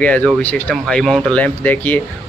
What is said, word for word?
जो भी system high mount lamp देखिए